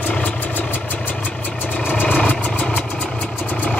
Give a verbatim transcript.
(no speech)